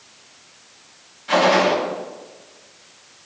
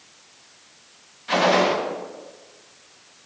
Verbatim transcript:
(no speech)